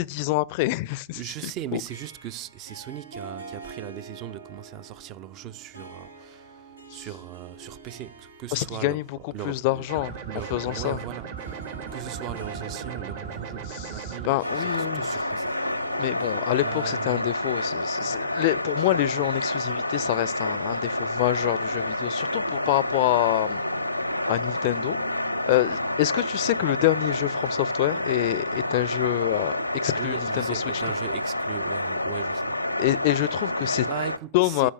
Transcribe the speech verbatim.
dix ans après. Je sais, mais c'est juste que c'est Sony qui a, qui a pris la décision de commencer à sortir leurs jeux sur, sur, sur P C. Que Parce qu'ils gagnent beaucoup leur, plus d'argent en faisant ouais, ça. Voilà. Que ce soit leurs anciens ou leurs nouveaux jeux. Bah oui, tout sur P C. Mais bon, à l'époque c'était un défaut. C'est, c'est, c'est... Les, pour moi, les jeux en exclusivité, ça reste un, un défaut majeur du jeu vidéo, surtout pour, par rapport à, à Nintendo. Euh, Est-ce que tu sais que le dernier jeu From Software est, est un jeu euh, exclu oui, Nintendo Switch? C'est un jeu exclu, ouais, ouais je sais. Et, et je trouve que c'est bah, dommage.